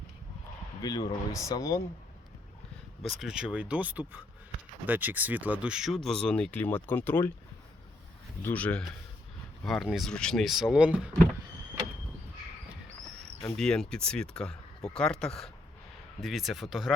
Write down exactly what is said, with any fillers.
Велюровий салон, безключовий доступ, датчик світла дощу, двозонний клімат-контроль. Дуже гарний зручний салон. Амбієнт підсвітка по картах. Дивіться фотографії.